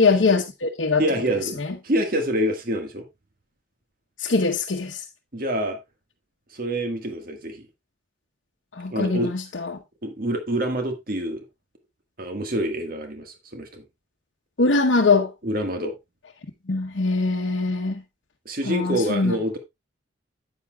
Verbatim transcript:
ヒヤヒヤする映画っヒてヤこヒとヤですする。ね。ヒヤヒヤする映画好きなんでしょ？好きです、好きです。じゃあ、それ見てください、ぜひ。わあかの、りました。う、裏裏窓っていう、あ、面白い映画があります、その人の。裏窓。裏窓。へえ。主人ああ、公そうが、なのん。おと、